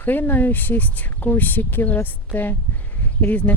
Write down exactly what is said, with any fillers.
Хиною шість кущиків росте різних